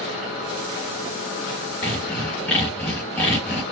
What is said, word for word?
(no speech)